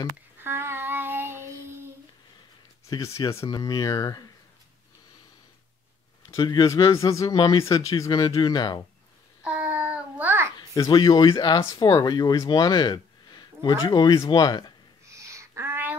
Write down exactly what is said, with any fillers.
Hi. So you can see us in the mirror. So you guys, that's what Mommy said she's gonna do now. Uh, what? It's what you always asked for, what you always wanted. What? What'd you always want?